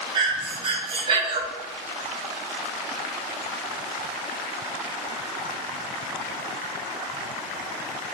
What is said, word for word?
(no speech)